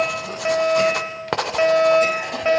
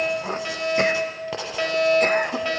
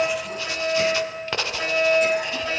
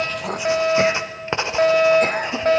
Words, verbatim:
(no speech)